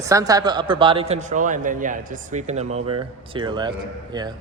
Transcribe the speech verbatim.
Some type of upper body control, and then yeah, just sweeping them over to your left. Yeah.